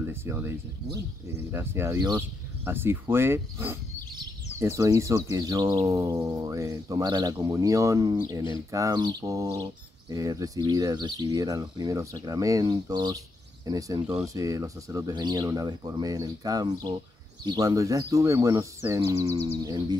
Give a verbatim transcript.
el deseo de ella. Bueno, eh, gracias a Dios así fue. Eso hizo que yo eh, tomara la comunión en el campo, eh, recibiera, recibieran los primeros sacramentos. En ese entonces los sacerdotes venían una vez por mes en el campo. Y cuando ya estuve en Buenos en, en